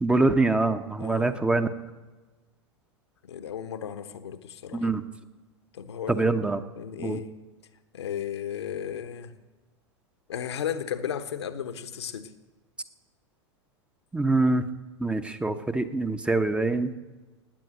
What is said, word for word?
بولونيا، اه هو لعب في بايرن. يعني ده أول مرة أعرفها برضو الصراحة. مم. طب هقول طب لك يلا مثلا قول. إيه. آه... آه، هالاند كان بيلعب فين قبل مانشستر سيتي؟ مم. ماشي، هو فريق نمساوي باين.